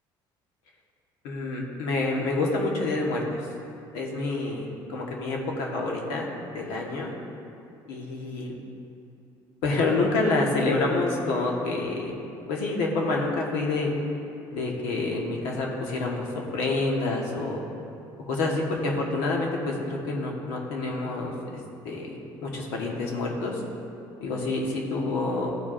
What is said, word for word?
Mm, me me gusta mucho Día de Muertos. Es mi como que mi época favorita del año, y pero nunca la celebramos como que, pues sí, de forma nunca fui de de que en mi casa pusiéramos ofrendas o o cosas así, porque afortunadamente, pues creo que no no tenemos, este, muchos parientes muertos. Digo, sí sí tuvo